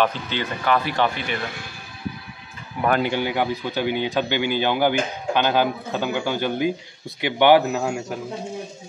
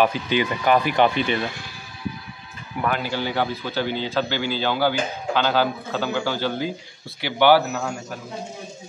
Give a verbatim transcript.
काफ़ी तेज़ है, काफ़ी काफ़ी तेज़ है। बाहर निकलने का अभी सोचा भी नहीं है, छत पे भी नहीं जाऊंगा। अभी खाना खा ख़त्म करता हूँ जल्दी, उसके बाद नहाने चलूँगा।